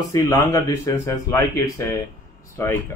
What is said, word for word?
see longer distances like it's a striker.